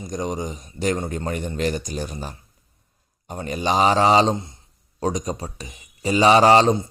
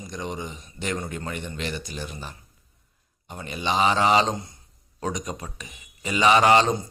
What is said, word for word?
என்கிற ஒரு தேவனுடைய மனிதன் வேதத்தில் இருந்தான். அவன் எல்லாராலும் ஒடுக்கப்பட்டு எல்லாராலும்